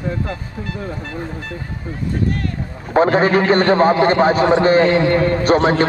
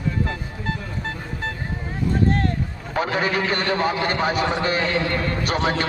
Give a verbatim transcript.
बनकर लीड के पांच नंबर के जो